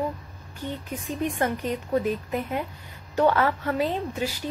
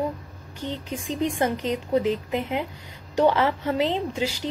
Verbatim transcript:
कि किसी भी संकेत को देखते हैं तो आप हमें दृष्टि